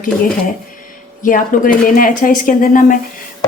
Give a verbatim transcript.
कि ये है, ये आप लोगों ने लेना है। अच्छा, इसके अंदर ना मैं